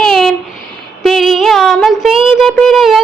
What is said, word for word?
தெரியாமல் செய்த பிழைய